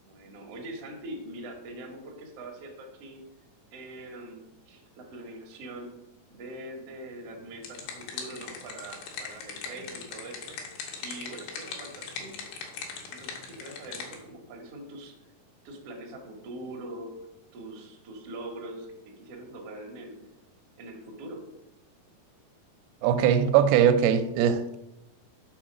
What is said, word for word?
Bueno, oye Santi, mira, te llamo porque estaba haciendo aquí em, la planeación de, de las metas a futuro, ¿no? Para, para el reto y todo esto. Y bueno, sé que me faltas tú. Entonces quisiera saber un poco como cuáles son tus, tus planes a futuro, tus, tus logros que quisieras lograr en el, en el futuro. Ok, ok, ok. eh,